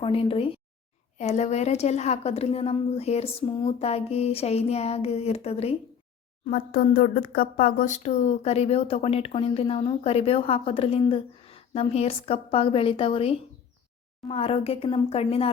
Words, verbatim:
ಕೊಂಡಿನ್ರಿ. Aloe vera gel ಹಾಕೋದ್ರಿಂದ ನಮ್ಮದು hair ಸ್ಮೂತಾಗಿ ಶೈನಿಯಾಗಿ ಇರ್ತದ್ರಿ. ಮತ್ತೊಂದು ದೊಡ್ಡದು ಕಪ್ ಆಗೋಷ್ಟು ಕರಿಬೇವು ತೊಗೊಂಡು ಇಟ್ಕೊಂಡಿನ್ರಿ. ನಾನು ಕರಿಬೇವು ಹಾಕೋದ್ರಲ್ಲಿಂದ ನಮ್ಮ ಹೇರ್ಸ್ ಕಪ್ಪಾಗಿ ಬೆಳಿತಾವ್ರಿ. ನಮ್ಮ ಆರೋಗ್ಯಕ್ಕೆ, ನಮ್ಮ ಕಣ್ಣಿನ